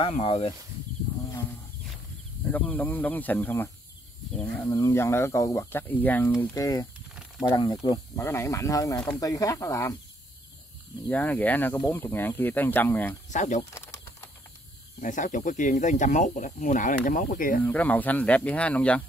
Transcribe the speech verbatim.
quá mờ rồi, nó đóng đóng đóng sình không à. Mình dần lại coi bật chắc y gan như cái ba đăng Nhật luôn, mà cái này mạnh hơn nè, công ty khác nó làm giá nó rẻ, nó có bốn mươi ngàn, kia tới một trăm ngàn, sáu mươi này sáu mươi, cái kia tới một trăm mốt rồi đó, mua nợ là một trăm mốt cái kia. Ừ, cái đó màu xanh đẹp vậy ha nông dân.